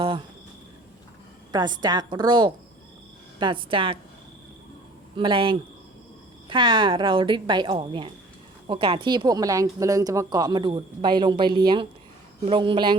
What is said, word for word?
ปราศจากโรคปราศจากแมลงถ้าเราริดใบออกเนี่ยโอกาสที่พวกแมลงแมลงจะมาเกาะมาดูดใบลงใบเลี้ยงลงแมลง